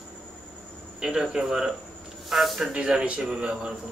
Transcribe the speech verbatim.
এটাকে আবার আরেকটা ডিজাইন হিসেবে ব্যবহার করব।